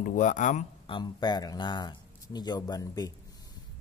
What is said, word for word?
dua ampere. Nah, ini jawaban B.